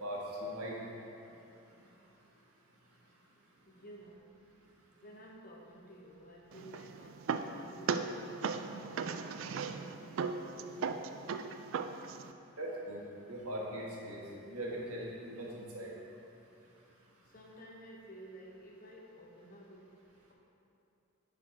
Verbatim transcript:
Parsimai. Then I'm talking to you. That's good. Your heart needs space. You have been carrying too much inside. Sometimes I feel like if I open up